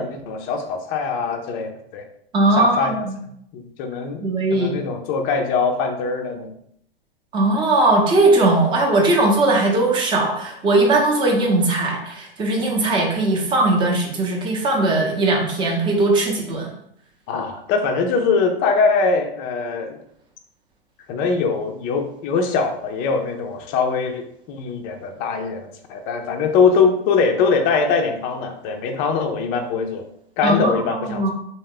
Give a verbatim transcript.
什么小炒菜啊之类的，对，下饭的哦，菜，就能可就能那以。种做盖浇拌汁儿的那种。哦，这种，哎，我这种做的还都少，我一般都做硬菜，就是硬菜也可以放一段时，就是可以放个一两天，可以多吃几顿。啊，但反正就是大概呃，可能有有有小的，也有那种稍微硬一点的、大一点的菜，但反正都都都得都得带带点汤的。对，没汤的我一般不会做，干的我一般不想做。哦，